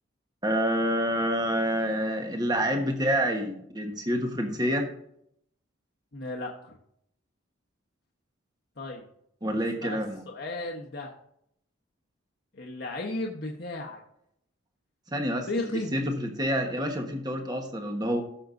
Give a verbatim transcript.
آه اللاعب بتاعي جنسيته فرنسية. لا. طيب، ولا ايه اسمع الكلام؟ السؤال ده. اللعيب بتاعك ثانية بس، افريقي. جنسيته فرنسية يا باشا، مش انت قلت اصلا اللي هو